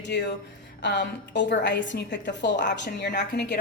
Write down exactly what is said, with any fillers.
do um, over ice and you pick the full option, you're not going to get